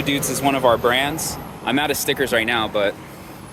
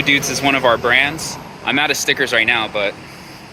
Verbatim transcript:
Dudes is one of our brands. I'm out of stickers right now, but